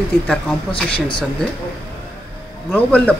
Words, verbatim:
தீத்தார் compositions வந்து குளோபலில்